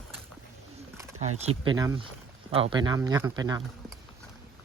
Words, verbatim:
ถ่ายคลิปไปนำเอาไปนำย่างไปนำ